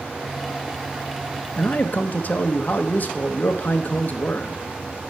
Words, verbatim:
And I have come to tell you how useful your pine cones were.